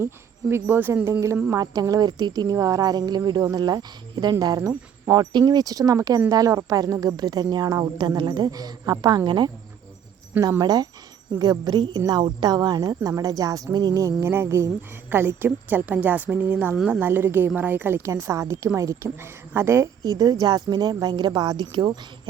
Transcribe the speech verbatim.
Big boss എന്തെങ്കിലും മാറ്റങ്ങൾ വരുത്തിയിട്ട് ഇനി വേറെ ആരെങ്കിലും വിടുമോ എന്നുള്ള ഇതുണ്ടായിരുന്നു. വോട്ടിങ് വെച്ചിട്ട് നമുക്ക് എന്തായാലും ഉറപ്പായിരുന്നു ഗബ്രി തന്നെയാണ് ഔട്ട് എന്നുള്ളത്. അപ്പോൾ അങ്ങനെ നമ്മുടെ ഗബ്രി ഇന്ന് ഔട്ടാവാണ്. നമ്മുടെ ജാസ്മിൻ ഇനി എങ്ങനെ ഗെയിം കളിക്കും, ചിലപ്പം ജാസ്മിൻ ഇനി നന്ന നല്ലൊരു ഗെയിമറായി കളിക്കാൻ സാധിക്കുമായിരിക്കും. അതേ ഇത് ജാസ്മിനെ ഭയങ്കര ബാധിക്കുമോ